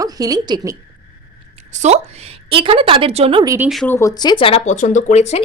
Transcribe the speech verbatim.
Healing technique. So এখানে তাদের জন্য রিডিং শুরু হচ্ছে, যারা পছন্দ করেছেন